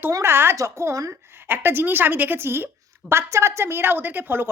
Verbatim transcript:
তোমরা যখন একটা জিনিস আমি দেখেছি, বাচ্চা বাচ্চা মেয়েরা ওদেরকে ফলো করে।